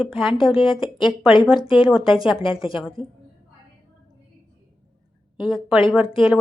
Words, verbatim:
Fan ठेवलेला ते एक पळीभर तेल ओतायचे आपल्याला त्याच्यामध्ये. हे एक पळीभर तेल